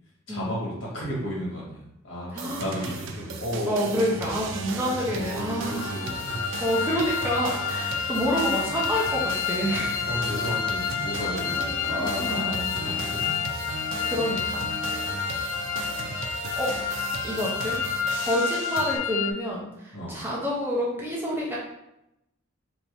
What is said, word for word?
자막으로 딱 크게 보이는 거 아니야? 아 나도 이거 어 그러니까 아 문화적이네. 어 그러니까 또 모르고 막 사과할 것 같아. 어 죄송합니다. 뭐가 아 그러니까 어 이거 어때? 거짓말을 들으면 어. 자동으로 삐 소리가